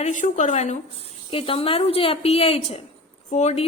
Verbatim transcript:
તમારે શું કરવાનું કે તમારું જે આ પીઆઈ છે ફોર ડી